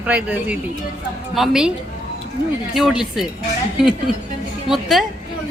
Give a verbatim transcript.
Fried rice കിട്ടി. Mummy noodles. മുത്ത്